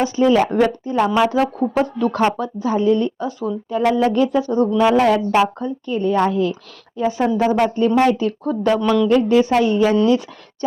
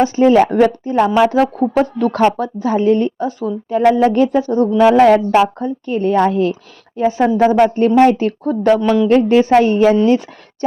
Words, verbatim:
असलेल्या व्यक्तीला मात्र खूपच दुखापत झालेली असून त्याला लगेचच रुग्णालयात दाखल केले आहे। या संदर्भातली माहिती खुद्द मंगेश देसाई यांनीच